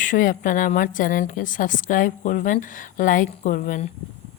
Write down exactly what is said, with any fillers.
অবশ্যই আপনারা আমার চ্যানেলকে সাবস্ক্রাইব করবেন, লাইক করবেন।